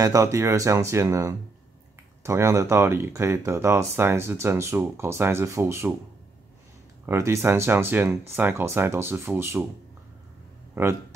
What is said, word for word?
来到第二象限呢，同样的道理可以得到 sin 是正数 ，cos 是负数，而第三象限 sin、cos 都是负数，而